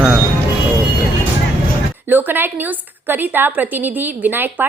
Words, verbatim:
लोकनायक news करिता प्रतिनिधी विनायक पाटील.